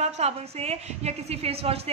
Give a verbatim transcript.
आप साबुन से या किसी फेस वॉश से